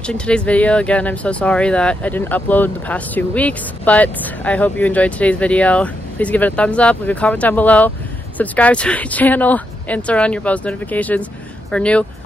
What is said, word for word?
Watching today's video. Again, I'm so sorry that I didn't upload the past two weeks, but I hope you enjoyed today's video. Please give it a thumbs up, leave a comment down below, subscribe to my channel, and turn on your post notifications for new